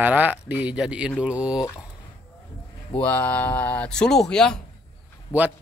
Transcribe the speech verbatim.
Cara dijadiin dulu buat suluh ya, buat